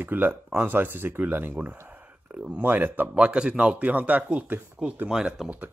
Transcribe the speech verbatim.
kyllä ansaitsisi kyllä niin kuin mainetta, vaikka siis nauttiihan tää kultti, kulttimainetta, mutta